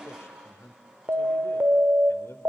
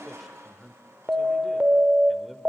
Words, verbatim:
fish. Mm-hmm. That's what they do. And live